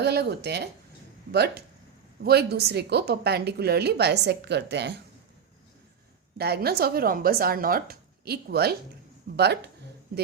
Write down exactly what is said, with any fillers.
अलग अलग होते हैं बट वो एक दूसरे को परपेंडिकुलरली बाइसेक्ट करते हैं. Diagonals of a rhombus are not equal but